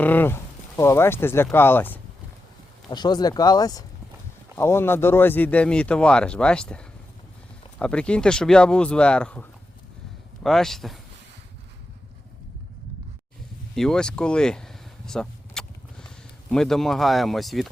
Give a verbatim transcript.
О, бачите, злякалась. А що злякалась? А вон на дорозі йде мій товариш, бачите? А прикиньте, щоб я був зверху. Бачите? І ось коли ми домагаємось від